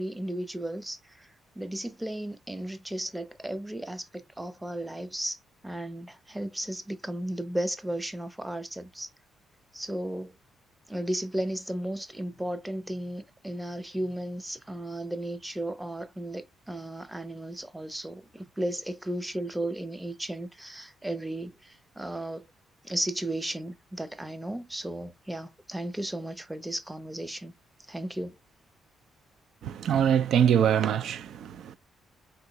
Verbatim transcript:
individuals. The discipline enriches like every aspect of our lives and helps us become the best version of ourselves. So uh, discipline is the most important thing in our humans, uh, the nature, or in the uh, animals also. It plays a crucial role in each and every uh, situation that I know. So, yeah, thank you so much for this conversation. Thank you. All right, thank you very much.